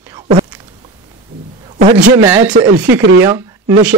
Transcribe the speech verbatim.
وهذه الجماعات الفكرية نشأت